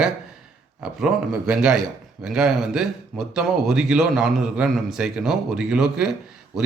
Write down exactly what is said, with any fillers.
அப்புறம் நம்ம வெங்காயம் வெங்காயம் வந்து மொத்தமாக ஒரு கிலோ நானூறு கிராம் நம்ம சேர்க்கணும். ஒரு கிலோவுக்கு ஒரு